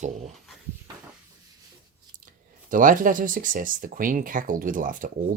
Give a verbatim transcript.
floor. Delighted at her success, the queen cackled with laughter all